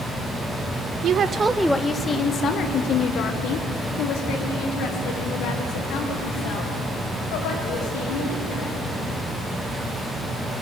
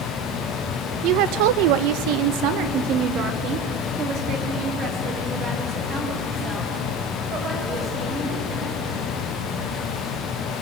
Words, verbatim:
You have told me what you see in summer, continued Dorothy, who was greatly interested in the rabbit's account of himself. But what do you see in winter?